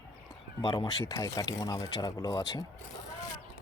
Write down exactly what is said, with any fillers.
বারো মাসি থাই কাটিমন আমের চারাগুলোও আছে।